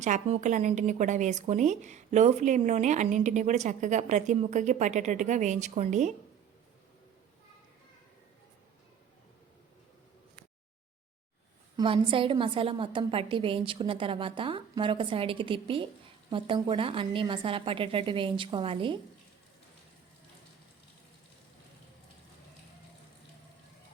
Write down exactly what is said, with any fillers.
చేప ముక్కలన్నింటినీ కూడా వేసుకొని లో ఫ్లేమ్లోనే అన్నింటినీ కూడా చక్కగా ప్రతి ముక్కకి పట్టేటట్టుగా వేయించుకోండి. వన్ సైడ్ మసాలా మొత్తం పట్టి వేయించుకున్న తర్వాత మరొక సైడ్కి తిప్పి మొత్తం కూడా అన్ని మసాలా పట్టేటట్టు వేయించుకోవాలి.